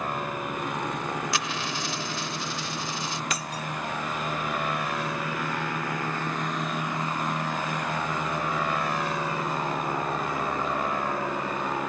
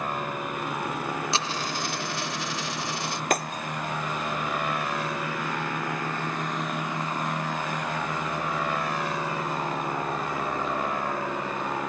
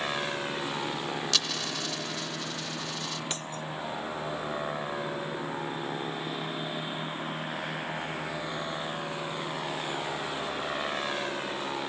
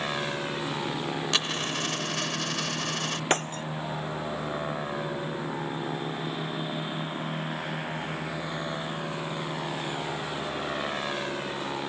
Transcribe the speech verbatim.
(no speech)